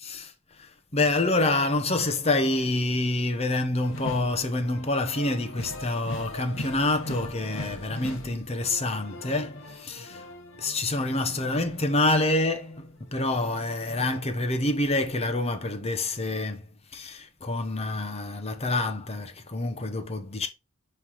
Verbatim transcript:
Beh, allora non so se stai vedendo un po', seguendo un po' la fine di questo campionato che è veramente interessante. Ci sono rimasto veramente male, però era anche prevedibile che la Roma perdesse con eh, l'Atalanta, perché comunque dopo